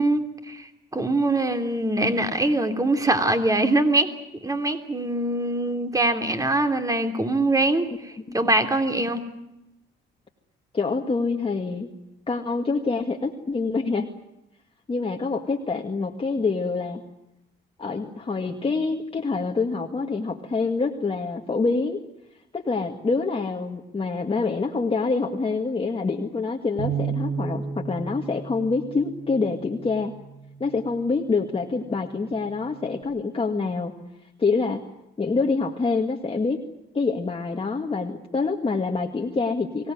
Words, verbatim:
Ừm, cũng, ơ, nể nể rồi cũng sợ về nó mét nó mét, ừm, cha mẹ nó nên là cũng rén. Chỗ bà có vậy hông? Chỗ tôi thì con chú cha thì ít, nhưng mà nhưng mà có một cái tịnh một cái điều là ở hồi cái cái thời mà tôi học á, thì học thêm rất là phổ biến, tức là đứa nào mà ba mẹ nó không cho đi học thêm có nghĩa là điểm của nó trên lớp sẽ thấp, hoặc hoặc là nó sẽ không biết trước cái đề kiểm tra, nó sẽ không biết được là cái bài kiểm tra đó sẽ có những câu nào. Chỉ là những đứa đi học thêm nó sẽ biết cái dạng bài đó, và tới lúc mà làm bài kiểm tra thì chỉ có